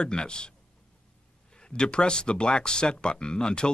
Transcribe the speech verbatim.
hardness. Depress the black set button until